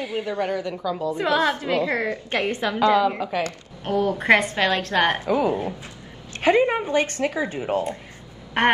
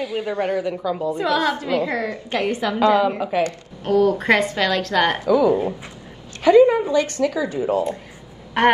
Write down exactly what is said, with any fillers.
I believe they're better than crumble. So I'll have to make oh. her get you some. Um, okay. Oh, crisp, I liked that. Oh. How do you not like Snickerdoodle?